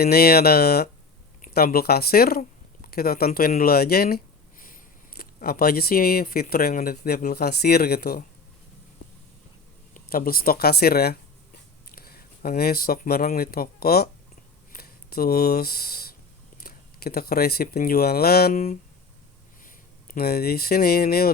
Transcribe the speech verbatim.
Ini ada tabel kasir, kita tentuin dulu aja ini apa aja sih fitur yang ada di tabel kasir gitu. Tabel stok kasir ya, ini stok barang di toko, terus kita ke resi penjualan. Nah di sini ini